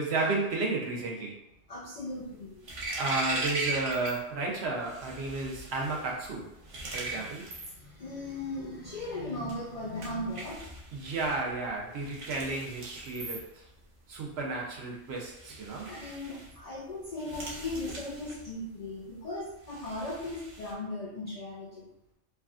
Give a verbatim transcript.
They have been killing it recently. Absolutely. Uh, there's a writer, her name is Alma Katsu, for example. Mm, she wrote a novel called The Hunger. Yeah, yeah, the retelling history with supernatural twists, you know. And I would say that she researches deeply because her horror is grounded in reality.